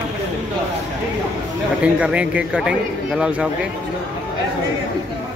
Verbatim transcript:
Cutting कर रहे हैं, केक कटिंग दलाल साहब के।